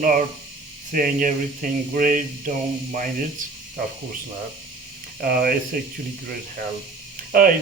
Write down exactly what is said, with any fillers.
Not saying everything great, don't mind it. Of course not. Uh, it's actually great help. Uh,